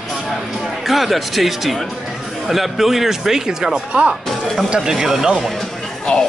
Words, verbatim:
God, that's tasty. And that Billionaire's Bacon's got a pop. I'm tempted to get another one. Oh.